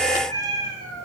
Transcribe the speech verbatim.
(no speech)